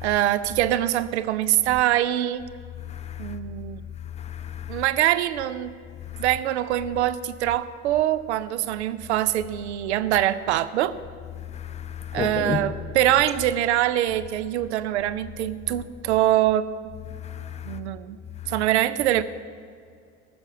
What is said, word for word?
eh, ti chiedono sempre come stai, mm, magari non vengono coinvolti troppo quando sono in fase di andare al pub. Ok. Eh, però in generale ti aiutano veramente in tutto. Mm, Sono veramente delle